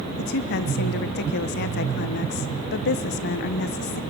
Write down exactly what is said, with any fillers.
The two pens seemed a ridiculous anticlimax, but businessmen are necessary.